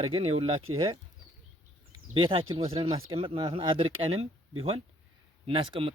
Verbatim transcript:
ግን ይውላችሁ ይሄ ቤታችን ወስደን ማስቀመጥ ማለት ነው። አድርቀንም ቢሆን እናስቀምጥ